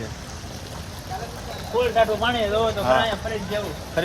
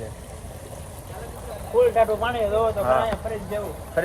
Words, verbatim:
ફૂલ ટાટું પાણી રો તો ફરી જવું.